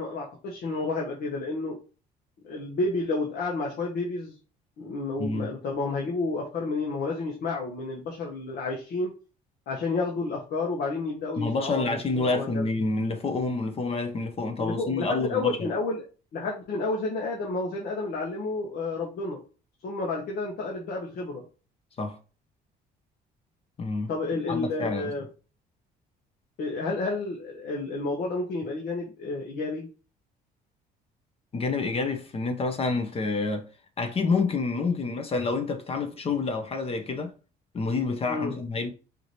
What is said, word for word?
ما اعتقدش ان الموضوع هيبقى كده، لانه البيبي لو اتقعد مع شويه بيبيز م- طب ما هم هيجيبوا افكار منين؟ ما هو لازم يسمعوا من البشر اللي عايشين عشان ياخدوا الافكار وبعدين يبداوا ما البشر اللي يسمعوها عايشين دول عرفوا وهكذا. منين؟ من اللي فوقهم واللي فوقهم عرف من اللي فوقهم. طب من فوق وصلنا لحد من لأول اول من البشر. اول لحد من اول سيدنا ادم، ما هو سيدنا ادم اللي علمه آه، ربنا، ثم بعد كده انتقلت بقى بالخبره. صح. امم طب ال عندك ال فعلا. آه، هل هل ال- الموضوع ده ممكن يبقى ليه جانب آه، ايجابي؟ جانب ايجابي في ان انت مثلا ت... اكيد ممكن ممكن مثلا لو انت بتتعامل في شغل او حاجه زي كده، المدير بتاعك مثلا امم هيبقى